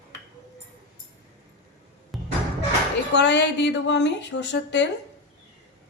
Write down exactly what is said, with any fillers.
এই কড়াইয়ে দিয়ে দেবো আমি সরষের তেল।